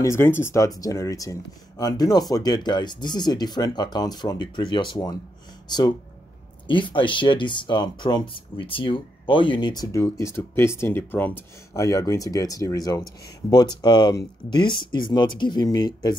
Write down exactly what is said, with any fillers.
and it's going to start generating. And do not forget, guys, this is a different account from the previous one. So if I share this um, prompt with you, all you need to do is to paste in the prompt and you are going to get the result. But um, this is not giving me